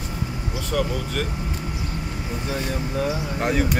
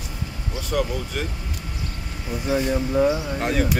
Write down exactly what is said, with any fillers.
What's up, O J? What's up, young blood? How, How you been?